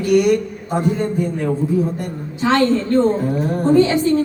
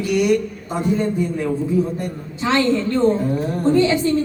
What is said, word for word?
เมื่อกี้ตอนที่เล่นเพลงเร็วคุณพี่เขาเต้นใช่เห็นอยู่คุณพี่ เอฟ ซี